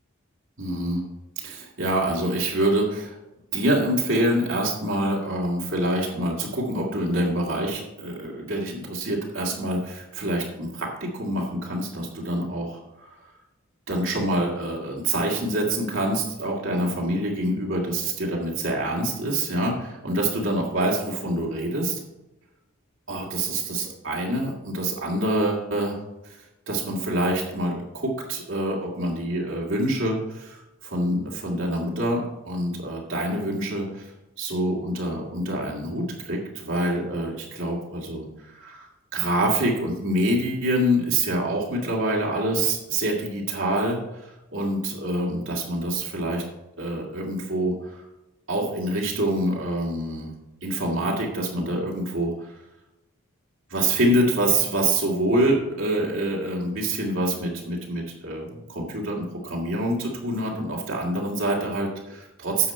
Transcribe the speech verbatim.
Mhm. Ja, also ich würde dir empfehlen, erstmal ähm, vielleicht mal zu gucken, ob du in dem Bereich, äh, der dich interessiert, erstmal vielleicht ein Praktikum machen kannst, dass du dann auch dann schon mal, äh, 'n Zeichen setzen kannst, auch deiner Familie gegenüber, dass es dir damit sehr ernst ist, ja, und dass du dann auch weißt, wovon du redest. Ah, das ist das eine. Und das andere, äh, dass man vielleicht mal guckt, äh, ob man die, äh, Wünsche von von deiner Mutter und, äh, deine Wünsche so unter unter einen Hut kriegt, weil, äh, ich glaube, also Grafik und Medien ist ja auch mittlerweile alles sehr digital und, ähm, dass man das vielleicht, äh, irgendwo auch in Richtung, ähm, Informatik, dass man da irgendwo was findet, was was sowohl, äh, äh, 'n bisschen was mit mit mit, äh, Computern und Programmierung zu tun hat und auf der anderen Seite halt trotzdem